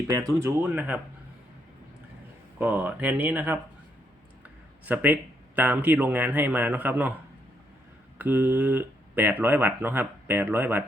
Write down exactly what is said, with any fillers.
แปดศูนย์ศูนย์นะครับก็แทนนี้นะครับสเปคตามที่โรงงานให้มานะครับเนาะคือแปดร้อยวัตต์นะครับแปดร้อยวัตต์